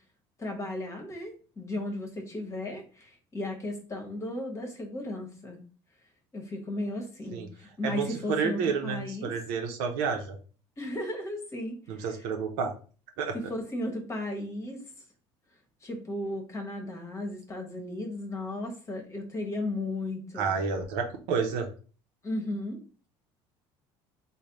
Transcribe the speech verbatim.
trabalhar, né, de onde você estiver, e a questão do, da segurança. Eu fico meio assim. Sim. É Mas bom se se for fosse em outro herdeiro, né? Se for país, herdeiro, só viaja. sim. Não precisa se preocupar. Se fosse em outro país, tipo Canadá, os Estados Unidos, nossa, eu teria muito. Ah, e outra coisa. Uhum.